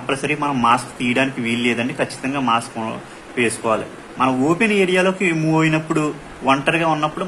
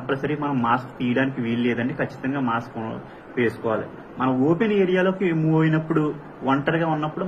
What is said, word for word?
Compulsory మనం mask తీయడానికి వీలు లేదండి, ఖచ్చితంగా మాస్క్ వేసుకోవాలి. మనం ఓపెన్ ఏరియాలోకి మూవ్ అయినప్పుడు, ఒంటరిగా ఉన్నప్పుడు